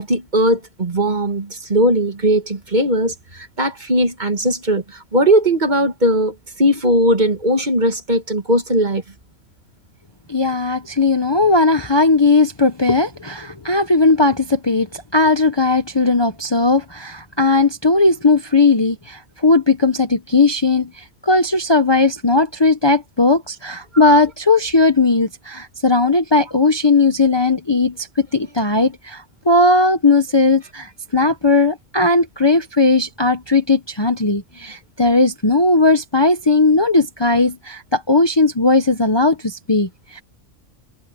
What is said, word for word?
the earth warmed slowly, creating flavors that feels ancestral. What do you think about the seafood and ocean respect and coastal life? Yeah, actually, you know, when a hangi is prepared, everyone participates. Elder guide, children observe, and stories move freely. Food becomes education. Culture survives not through textbooks, but through shared meals. Surrounded by ocean, New Zealand eats with the tide. Pork, mussels, snapper, and crayfish are treated gently. There is no overspicing, no disguise. The ocean's voice is allowed to speak.